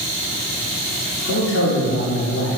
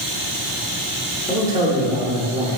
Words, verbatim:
I will tell you about my life.